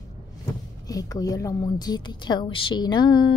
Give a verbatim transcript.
Ê cô vô lòng muốn gì tới chậu xì nữa.